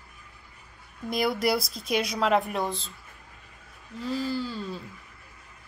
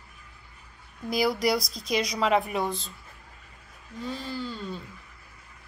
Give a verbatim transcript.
Meu Deus, que queijo maravilhoso. Hum.